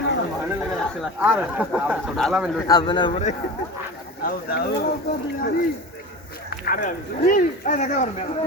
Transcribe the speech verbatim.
আপনার উপরে